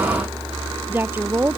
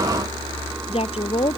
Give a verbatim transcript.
Doctor Rolled